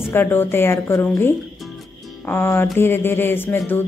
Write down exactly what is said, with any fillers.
इसका डो तैयार करूँगी और धीरे धीरे इसमें दूध